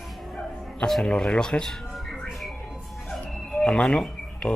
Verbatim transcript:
hacen los relojes a mano.